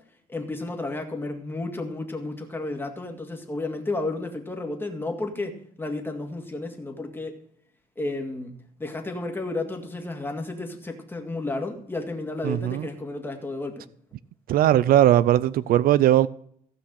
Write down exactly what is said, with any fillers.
empiezan otra vez a comer mucho, mucho, muchos carbohidratos, entonces obviamente va a haber un efecto de rebote, no porque la dieta no funcione, sino porque eh, dejaste de comer carbohidratos, entonces las ganas se te, se te acumularon y al terminar la dieta te Uh-huh. querés comer otra vez todo de golpe. Claro, claro, aparte tu cuerpo lleva